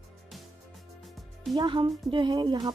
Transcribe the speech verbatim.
या हम जो है यहाँ